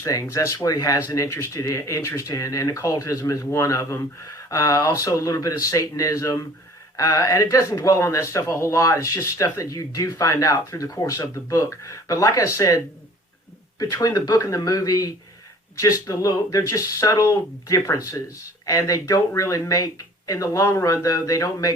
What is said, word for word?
things. That's what he has an interest in, interest in, and occultism is one of them. Uh, also a little bit of Satanism. Uh, and it doesn't dwell on that stuff a whole lot. It's just stuff that you do find out through the course of the book. But like I said, between the book and the movie, just the little, they're just subtle differences. And they don't really make, in the long run though, they don't make